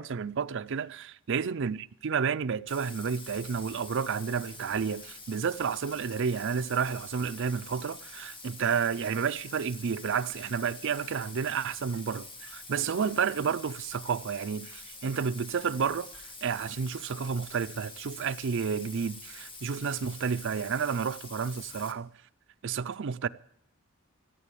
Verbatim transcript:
بس من فترة كده لقيت إن في مباني بقت شبه المباني بتاعتنا، والأبراج عندنا بقت عالية، بالذات في العاصمة الإدارية. يعني أنا لسه رايح العاصمة الإدارية من فترة. أنت يعني ما بقاش في فرق كبير، بالعكس إحنا بقت في أماكن عندنا أحسن من بره. بس هو الفرق برضه في الثقافة يعني. أنت بت- بتسافر بره آه، عشان تشوف ثقافة مختلفة، تشوف أكل جديد، تشوف ناس مختلفة. يعني أنا لما رحت فرنسا الصراحة الثقافة مختلفة.